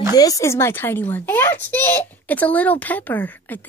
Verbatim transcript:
This is my tiny one. I hatched it. It's a little pepper, I think.